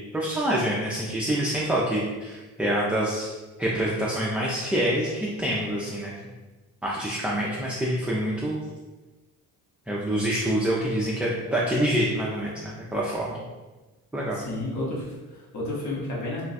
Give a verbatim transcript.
profissionais mesmo, né, cientistas, eles sempre falam que é uma das representações mais fiéis que temos, assim, né, artisticamente, mas que ele foi muito, é, dos estudos é o que dizem que é daquele jeito, mais ou menos, né, daquela forma. Legal. Sim, outro, outro filme que é bem